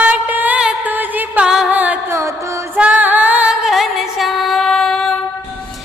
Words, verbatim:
वाट तुझी पाहतो तुझा घनश्याम.